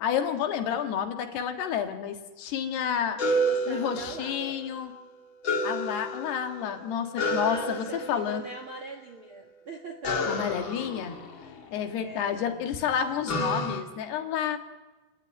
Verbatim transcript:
Aí eu não vou lembrar o nome daquela galera, mas tinha um roxinho. Ah lá, lá, lá. Nossa, nossa, você falando. É amarelinha. Amarelinha? É verdade. Eles falavam os nomes, né? Ah lá.